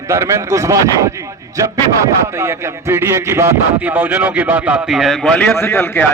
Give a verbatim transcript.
दरमियान कुशवाहा जी, जब भी बात आती है कि पीडीए की बात आती है, बहुजनों की बात आती है, ग्वालियर से चल के आए